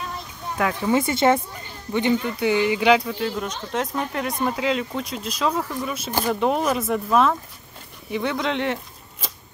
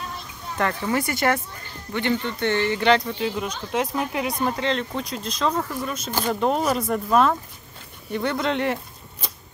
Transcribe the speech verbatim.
Так, и мы сейчас будем тут играть в эту игрушку. То есть мы пересмотрели кучу дешевых игрушек за доллар, за два. И выбрали